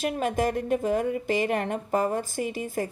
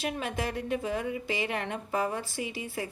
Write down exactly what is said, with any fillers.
മെത്തേഡിൻ്റെ വേറൊരു പേരാണ് power series